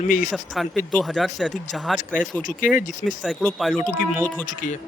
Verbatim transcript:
में इस स्थान पे दो हज़ार से अधिक जहाज क्रैश हो चुके हैं, जिसमें सैकड़ों पायलटों की मौत हो चुकी है।